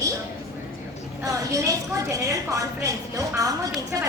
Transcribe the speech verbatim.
UNESCO general conference లో ఆమోదించబడింది.